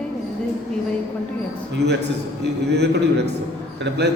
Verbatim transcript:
Vy equal to x. Ux is v equal to ux. That applies